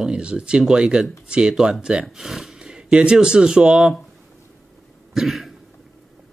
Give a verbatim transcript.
也是经过一个阶段这样，也就是说